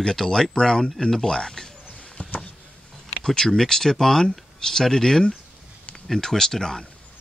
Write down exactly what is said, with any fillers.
We got the light brown and the black. Put your mix tip on, set it in, and twist it on.